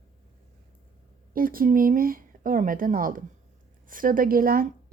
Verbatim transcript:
İlk ilmeğimi örmeden aldım. Sırada gelen